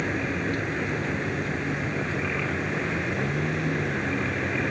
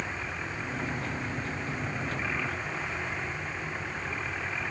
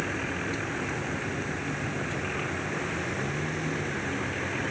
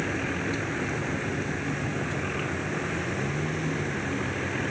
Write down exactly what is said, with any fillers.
(no speech)